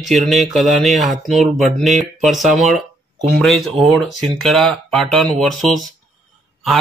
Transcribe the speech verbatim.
चिरणे, कदाने, हातनूर, भडणे, परसामळ, कुंभरेज, ओहोळ, सिंदखेडा, पाटण, वर्सोस